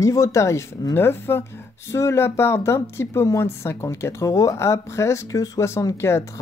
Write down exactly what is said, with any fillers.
Niveau tarif neuf, cela part d'un petit peu moins de cinquante-quatre euros à presque soixante-quatre.